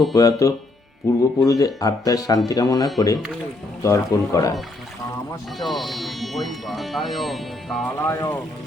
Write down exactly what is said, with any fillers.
প্রয়াত পূর্বপুরুষের আত্মার শান্তি কামনা করে তর্পণ করা।